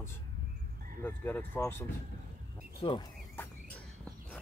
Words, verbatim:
Let's get it fastened. So